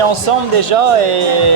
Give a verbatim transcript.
Ensemble déjà et